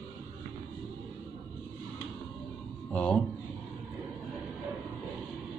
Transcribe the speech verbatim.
Ja.